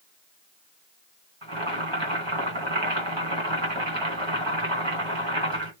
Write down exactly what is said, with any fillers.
(no speech)